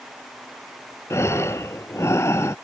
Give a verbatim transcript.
(no speech)